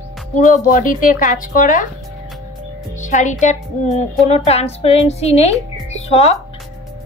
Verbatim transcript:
পুরো বডিতে কাজ করা, শাড়িটা কোনো ট্রান্সপারেন্সি নেই, সফট